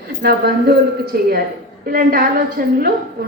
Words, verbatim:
నా బంధువులకు చేయాలి, ఇలాంటి ఆలోచనలు